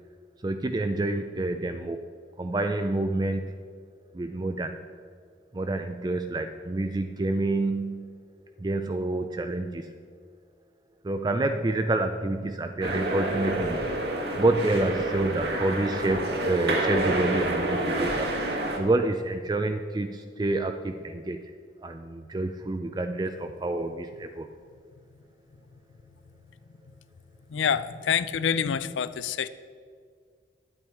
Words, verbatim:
So kids enjoy uh, them more, combining movement with modern modern interests like music, gaming, games, or challenges. So can make physical activities appealing ultimately. Both areas show that hobbies shape, uh, shape the body and motivation. The goal is ensuring kids stay active, engaged, and joyful regardless of how hobbies evolve. Yeah, thank you really much for this session.